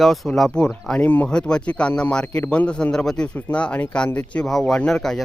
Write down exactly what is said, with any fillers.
गाव सोलापूर आणि महत्त्वाची कांदा मार्केट बंद संदर्भातील सूचना आणि कांद्याचे भाव वाढणार का